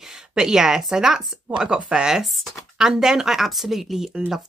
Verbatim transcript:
But yeah, so that's what I got first. And then I absolutely loved